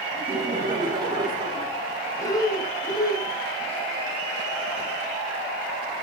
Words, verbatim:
(no speech)